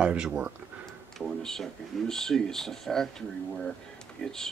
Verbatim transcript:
drives work. In a second, you see it's the factory where it's